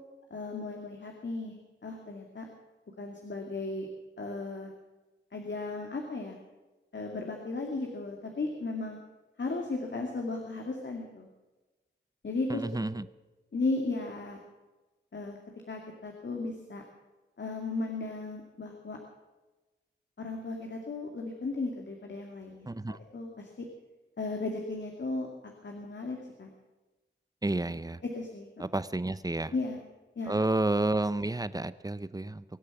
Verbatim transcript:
eee, mulai melihat nih, oh ternyata bukan sebagai, eee, ajang apa ya, eee, berbakti lagi gitu, tapi memang harus gitu kan, sebuah keharusan gitu. Jadi itu Mhm sih. mhm mhm. Jadi ya, eee, ketika kita tuh bisa, eee, memandang bahwa orang tua kita tuh lebih penting gitu daripada yang lainnya, Mhm mhm. itu pasti, eee, rezekinya itu akan mengalir sih, Kak. Iya iya. Itu sih, Eee, Kak. pastinya sih ya. Iya iya. Mmm, ya ada aja gitu ya untuk